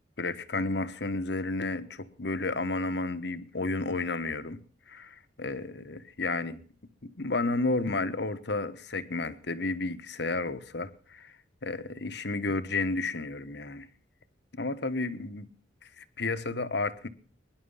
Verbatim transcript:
Grafik animasyon üzerine çok böyle aman aman bir oyun oynamıyorum. Ee, yani bana normal orta segmentte bir bilgisayar olsa e, işimi göreceğini düşünüyorum yani. Ama tabii piyasada art